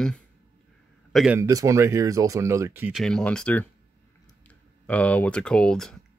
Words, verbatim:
Again, this one right here is also another keychain monster. Uh, what's it called?